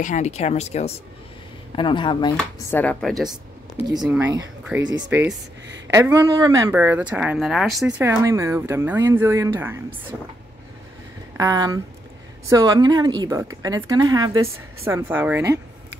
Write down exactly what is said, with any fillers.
handy camera skills. I don't have my setup. I just using my crazy space. Everyone will remember the time that Ashley's family moved a million zillion times. Um, so I'm gonna have an ebook, and it's gonna have this sunflower in it.